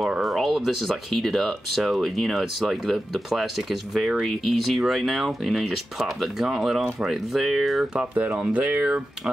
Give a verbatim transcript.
or all of this is like heated up. So, you know, it's like the, the plastic is very easy right now. You know, you just pop the gauntlet off right there, pop that on there. Uh,